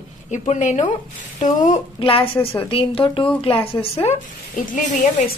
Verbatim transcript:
ఇప్పుడు నేను two glasses దీంతో టూ గ్లాసెస్ ఇడ్లీ బియ్యం వేసుకుంటాను.